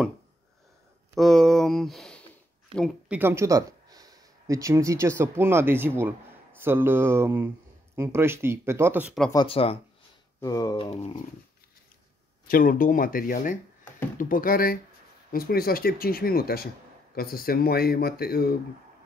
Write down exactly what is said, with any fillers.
E un pic cam ciudat. Deci îmi zice să pun adezivul, să-l împrăștii pe toată suprafața uh, celor două materiale, după care îmi spune să aștept cinci minute așa, ca să se înmoaie uh,